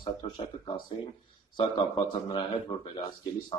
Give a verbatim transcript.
Սաթոշակը կասեին սա կապված է նրա հետ, որ վերահսկելի